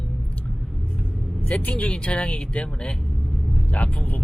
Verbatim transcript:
세팅 중인 차량이기 때문에 아픈 부분